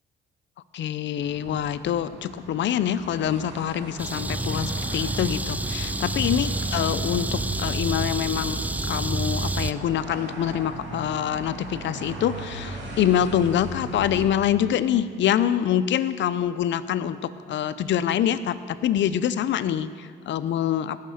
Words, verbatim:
Oke, wah itu cukup lumayan ya kalau dalam satu hari bisa sampai puluhan seperti itu gitu. Tapi ini, eee, untuk, eee, email yang memang kamu, apa ya, gunakan untuk menerima ko eee, notifikasi itu, email tunggal kah atau ada email lain juga nih yang mungkin kamu gunakan untuk, eee, tujuan lain ya, tap tapi dia juga sama nih, eee, me ap